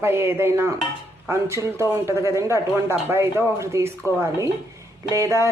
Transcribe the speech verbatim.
ఏదైనా అంచులతో ఉంటుంది కదండి, అటువంటి అబ్బాయితో ఒకటి తీసుకోవాలి. లేదా